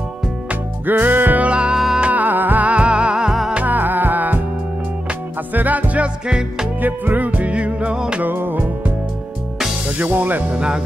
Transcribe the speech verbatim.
Girl, I, I said I just can't get through to you, no, no, 'cause you won't let me now.